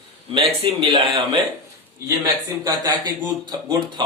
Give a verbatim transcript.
Maxim मिला है हमें। ये मैक्सिम कहता है कि गुड गुड थॉट